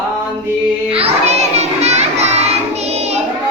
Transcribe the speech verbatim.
Gandhi